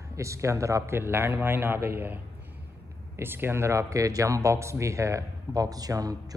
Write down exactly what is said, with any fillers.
इसके अंदर आपके लैंड माइन आ गई है, इसके अंदर आपके जंप बॉक्स भी है, बॉक्स जंप